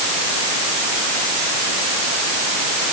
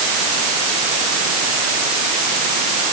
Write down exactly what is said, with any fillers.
(no speech)